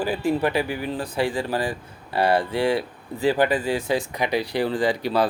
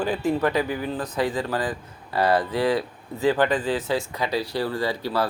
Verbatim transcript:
করে তিন ফাটে বিভিন্ন সাইজের মানে যে যে ফাটে যে সাইজ খাটে সেই অনুযায়ী আর কি মাছ